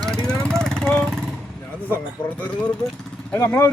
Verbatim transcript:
നമ്മളെ